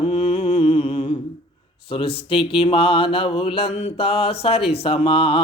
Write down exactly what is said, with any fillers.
సృష్టికి మానవులంతా సరి సమా